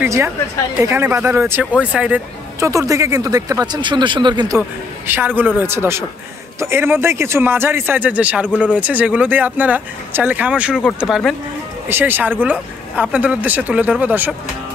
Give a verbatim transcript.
Friesian এখানে বাঁধা রয়েছে ওই সাইডে চতুর্দিকে কিন্তু দেখতে পাচ্ছেন সুন্দর সুন্দর কিন্তু ষাঁড়গুলো রয়েছে দর্শক। তো এর মধ্যে কিছু মাঝারি সাইজের যে ষাঁড়গুলো রয়েছে যেগুলো দিয়ে আপনারা চাইলে খামার শুরু করতে পারবেন, সেই ষাঁড়গুলো আপনাদের উদ্দেশ্যে তুলে ধরবো দর্শক।